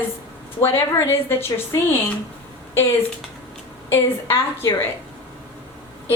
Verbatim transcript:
whatever it is that you're seeing is is accurate.